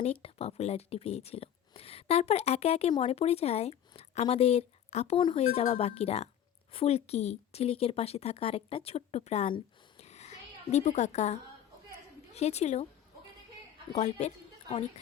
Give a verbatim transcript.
অনেকটা পপুলারিটি পেয়েছিল। তারপর একে একে মনে পড়ে যায় আমাদের আপন হয়ে যাওয়া বাকিরা, ফুলকি, ঝিলিকের পাশে থাকা আরেকটা ছোট্ট প্রাণ, দীপু কাকা, সে ছিল গল্পের অনেক